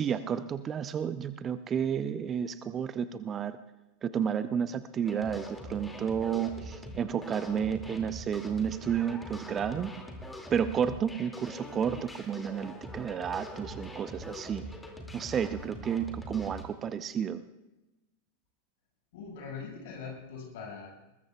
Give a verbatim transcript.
Y a corto plazo yo creo que es como retomar, retomar algunas actividades, de pronto enfocarme en hacer un estudio de posgrado, pero corto, un curso corto como en analítica de datos o en cosas así. No sé, yo creo que co- como algo parecido. Uh, pero analítica de datos para